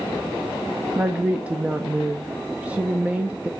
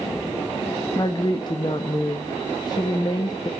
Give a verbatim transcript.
Marguerite did not move. She remained